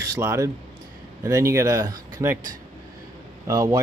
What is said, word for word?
slotted, and then you gotta connect uh, wire